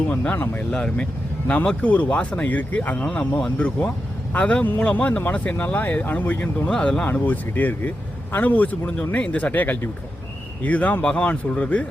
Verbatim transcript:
வந்தால் நம்ம எல்லாருமே நமக்கு ஒரு வாசனை இருக்குது, அதனால நம்ம வந்திருக்கோம். அதன் மூலமாக இந்த மனசு என்னெல்லாம் அனுபவிக்கணும்னு தோணுதோ அதெல்லாம் அனுபவிச்சுக்கிட்டே இருக்குது. அனுபவிச்சு முடிஞ்சோடனே இந்த சட்டையை கழட்டி விட்டுரும். இதுதான் பகவான் சொல்கிறது.